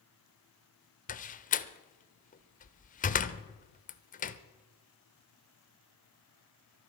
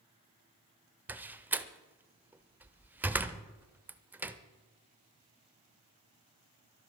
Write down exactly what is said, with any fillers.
(no speech)